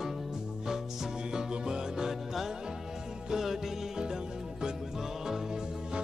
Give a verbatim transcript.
sự mà nạn ăn cơ đi đăng